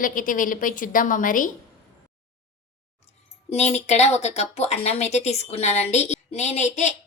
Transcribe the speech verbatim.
అయితే వెళ్ళిపోయి చూద్దామా మరి. నేను ఇక్కడ ఒక కప్పు అన్నం అయితే తీసుకున్నానండి. నేనైతే